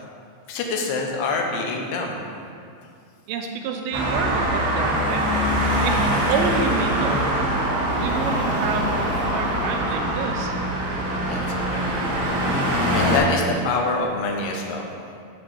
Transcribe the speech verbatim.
citizens are being dumb. Yes, because they were protected. If only we know, we won't have hard time like this. That's right. And that is the power of money as well.